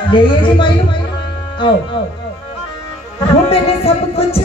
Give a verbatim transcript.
ले जी मायू आओ हम मैंने सब कुछ